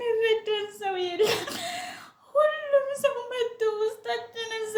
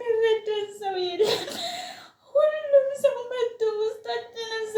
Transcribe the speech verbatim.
የሚበደል ሰው የለም። ሁሉም ሰው መጥቶ ውስጣችንን